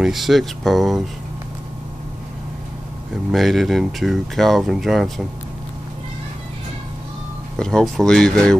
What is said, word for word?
twenty-six pose and made it into Calvin Johnson. But hopefully they